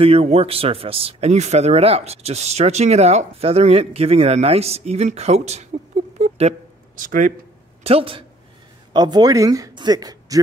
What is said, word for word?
to your work surface. And you feather it out. Just stretching it out, feathering it, giving it a nice even coat. Boop, boop, boop. Dip, scrape, tilt. Avoiding thick drip.